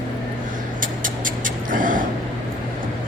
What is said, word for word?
(no speech)